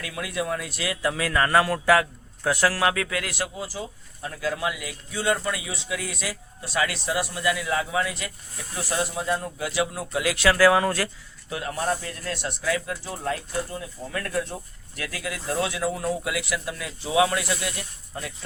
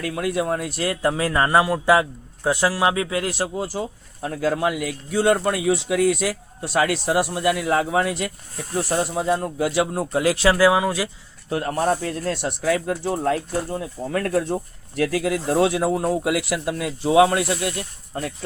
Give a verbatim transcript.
મળી જવાની છે। તમે નાના મોટા પ્રસંગમાં બી પહેરી શકો છો અને ઘરમાં રેગ્યુલર પણ યુઝ કરીએ છીએ તો સાડી સરસ મજાની લાગવાની છે। એટલું સરસ મજાનું ગજબનું કલેક્શન રહેવાનું છે। તો અમારા પેજને સબસ્ક્રાઇબ કરજો, લાઇક કરજો અને કોમેન્ટ કરજો, જેથી કરી દરરોજ નવું નવું કલેક્શન તમને જોવા મળી શકે છે અને